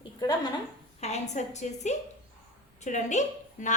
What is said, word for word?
ఇక్కడ మనం హ్యాండ్స్ వచ్చేసి చూడండి నా